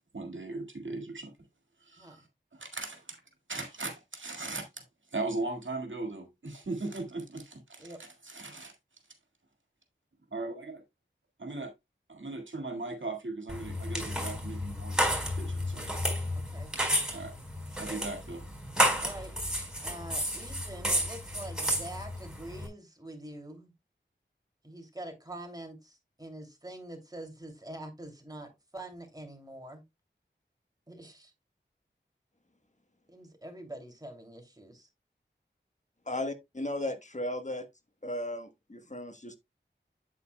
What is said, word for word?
one day or two days or something. Huh. That was a long time ago, though. Yep. All right, well, I gotta, I'm gonna, I'm gonna turn my mic off here because I'm gonna, I gotta get back to making more in the kitchen. So. Okay. All right, I'll be back to it. All right, uh, Ethan, it looks like Zach agrees with you. He's got a comment in his thing that says this app is not fun anymore. Seems everybody's having issues. Ali, you know that trail that uh, your friend was just